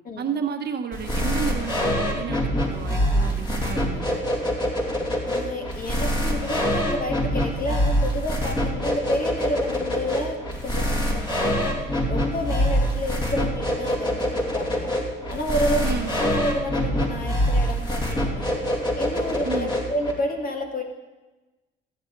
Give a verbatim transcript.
ம். அந்த மாதிரி உங்களுடைய எண்ணங்கள் வந்து அது எனக்கு இதுவரைக்கும் அந்த வாய்ப்பு கிடைக்கல. ஆனா பொதுவா பார்த்தீங்கன்னா, இந்த பெரிய நிறுவனங்கள்ல ரொம்ப மேல் இடத்துல இருக்கிறவங்களுக்கு தான் அத வந்து குடுப்பாங்க. ஆனா ஓரளவுக்கு ம். சின்ன நிறுவனம் இப்ப நான் இருக்கிற இடம் பார்த்தீங்கன்னா, இன்னும் ஒரு ம். ரெண்டு படி மேல போய்